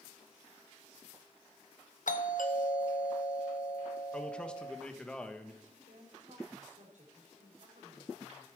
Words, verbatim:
I will trust to the naked eye, and